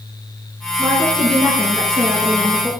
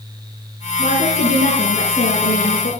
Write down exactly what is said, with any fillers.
Boleh digunakan, Mbak, saya berikan